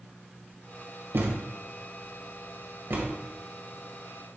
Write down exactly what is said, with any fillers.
(no speech)